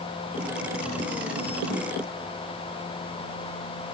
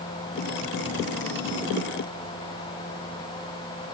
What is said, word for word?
(no speech)